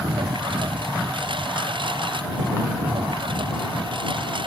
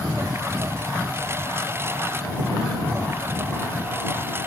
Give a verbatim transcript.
(no speech)